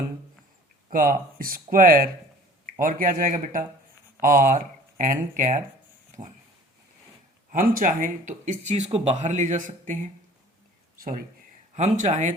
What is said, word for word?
का स्क्वायर और क्या आ जाएगा बेटा आर एन कैप वन। हम चाहें तो इस चीज को बाहर ले जा सकते हैं, सॉरी हम चाहें